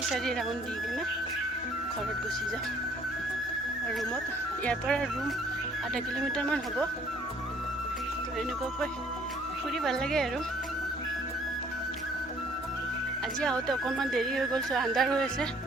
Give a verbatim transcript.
বিচাৰি ৰাউণ্ড দি কিনে ঘৰত গুচি যাওঁ ৰুমত। ইয়াৰ পৰা ৰুম আধা কিলোমিটাৰমান হ'ব। তো এনেকুৱাকৈ ফুৰি ভাল লাগে আৰু। আজি আহোঁতে অকণমান দেৰি হৈ গ'ল, চ' আন্ধাৰ হৈ আছে।